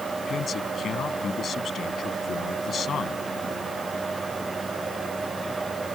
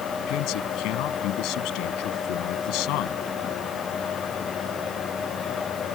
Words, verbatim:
Hence it cannot be the substantial form of the Son.